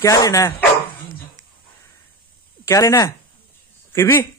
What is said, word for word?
क्या लेना है? क्या लेना है? फिबी